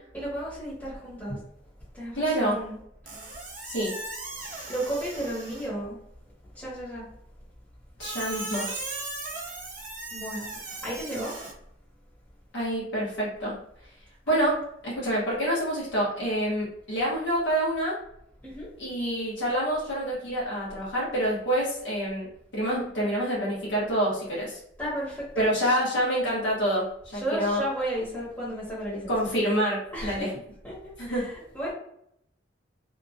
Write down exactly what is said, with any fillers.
Y lo podemos editar juntas. Claro. Razón. Sí. Lo copio y te lo envío. Ya, ya, ya. Ya mismo. Bueno, ¿ahí te llegó? Ahí, perfecto. Bueno, escúchame, ¿por qué no hacemos esto? Eh, leámoslo a cada una uh-huh. y charlamos. Yo no tengo que ir a, a trabajar, pero después eh, primero terminamos de planificar todo, si querés. Está perfecto. Pero ya, ya me encanta todo. Ya yo quiero ya voy a avisar cuando me saque la licencia. Confirmar, dale. Bueno.